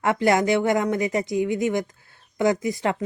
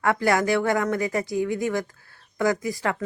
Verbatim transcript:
आपल्या देवघरामध्ये त्याची विधिवत प्रतिष्ठापना